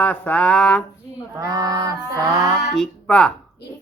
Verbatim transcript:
sa ikpa